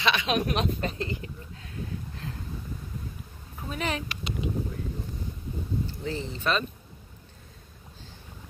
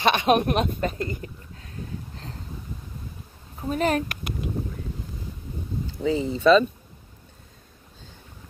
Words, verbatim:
Out on my feet. Coming in. Leave them.